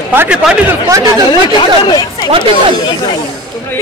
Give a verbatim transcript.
party party party party